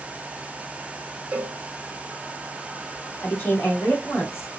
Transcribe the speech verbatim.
I became angry at once.